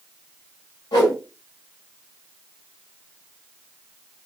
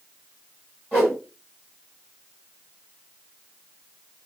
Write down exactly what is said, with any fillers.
(no speech)